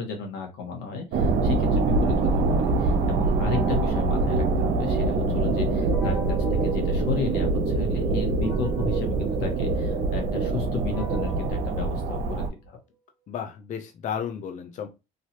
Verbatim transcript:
যেন না কমানো হয়, সেক্ষেত্রে বিপরীত হতে পারে। এবং আরেকটা বিষয় মাথায় রাখতে হবে সেটা হচ্ছে হলো যে তার কাছ থেকে যেটা সরিয়ে নেওয়া হচ্ছে হলে এর বিকল্প হিসেবে কিন্তু তাকে একটা সুস্থ বিনোদনের কিন্তু একটা ব্যবস্থাও করে দিতে হবে। বাহ! বেশ দারুণ বললেন। চম